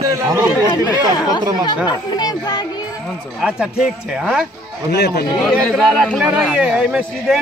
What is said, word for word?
अच्छा ठीक है। हाँ एकरा रखले रहिए, एमे सीधे